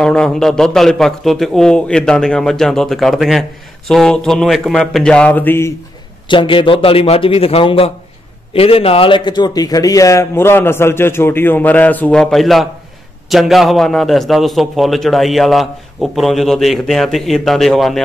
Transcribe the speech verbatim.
आउणा हुंदा दुध वाले पक्ष तो, ते ओह इदां दीआं मੱਝਾਂ दुध कढदिआं। सो तुहानूं एक मैं पंजाब दी चंगे दुध वाली मੱਝ भी दिखाऊंगा। इहदे नाल एक झोटी खड़ी है, मुरा नस्ल च, छोटी उम्र है, सूआ पहला, चंगा हवाना दसदा दोस्तों, फुल चढ़ाई वाला। उपरों जो देखते हैं तो इदां दे हवाने